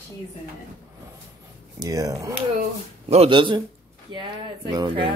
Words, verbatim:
cheese in it. Yeah. Ew. No, it doesn't. Yeah, it's like no, crab